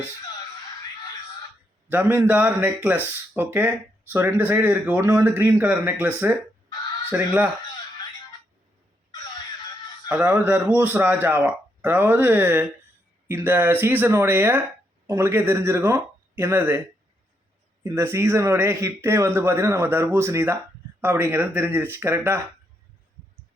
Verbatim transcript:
ஜமீன்தார் necklace. Okay, so ரெண்டு side இருக்குது. ஒன்று வந்து க்ரீன் கலர் நெக்லஸ்ஸு, சரிங்களா, அதாவது தர்பூஸ் ராஜாவா, அதாவது இந்த சீசனுடைய உங்களுக்கே தெரிஞ்சிருக்கும் என்னது, இந்த சீசனுடைய ஹிட்டே வந்து பார்த்திங்கன்னா நம்ம தர்பூசணி தான் அப்படிங்கிறது தெரிஞ்சிருச்சு. கரெக்டாக?